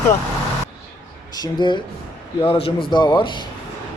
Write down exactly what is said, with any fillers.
Şimdi bir aracımız daha var.